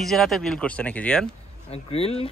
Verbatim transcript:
নিজের হাতে গ্রিল করছে নাকি জিয়ান? গ্রিল